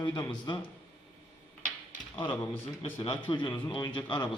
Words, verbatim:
Vidamızda arabamızın, mesela çocuğunuzun oyuncak arabası